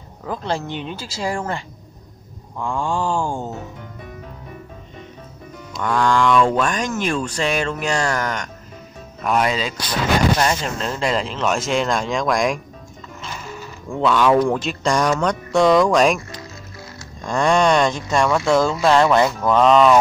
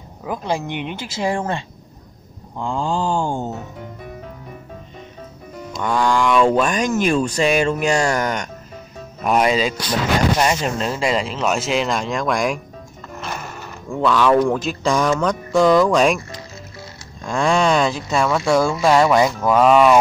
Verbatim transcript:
Rất là nhiều những chiếc xe luôn nè. Wow. Wow, quá nhiều xe luôn nha. Rồi để mình khám phá xem nữa đây là những loại xe nào nha các bạn. Wow, một chiếc Tao Master các bạn. À, chiếc Tao Master của chúng ta các bạn. Wow.